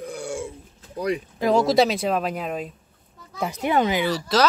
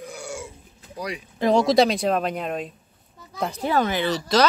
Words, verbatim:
Hoy. El Goku también se va a bañar hoy. ¿Te has tirado un eructo?